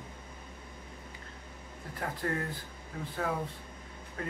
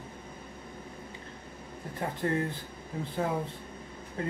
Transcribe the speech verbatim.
the tattoos themselves.